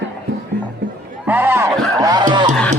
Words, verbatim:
Para,